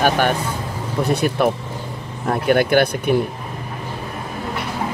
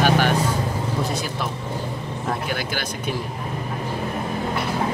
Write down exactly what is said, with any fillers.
atas posisi top. Nah, kira-kira segini.